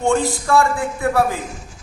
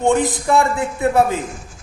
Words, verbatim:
পরিষ্কার দেখতে পাবে।